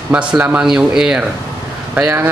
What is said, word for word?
mas lamang yung air. Kaya nga